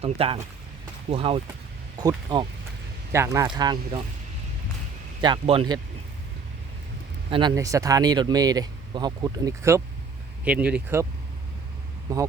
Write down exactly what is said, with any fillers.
ต่างๆผู้เฮาขุดออกจากหน้าทางพี่น้องจากบอนเฮ็ดอันนั้นในสถานีรถเมล์เด้พวกเฮาขุดอันนี้เคิร์ฟเห็นอยู่ดิเคิร์ฟพวกเฮา